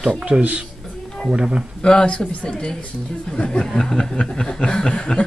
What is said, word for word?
doctors or whatever. Well, it's got to be Saint Decent, isn't it?